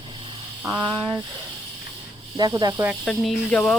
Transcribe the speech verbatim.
আর দেখো দেখো একটা নীল জবা